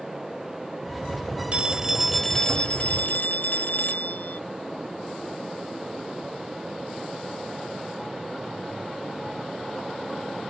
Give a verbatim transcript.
(no speech)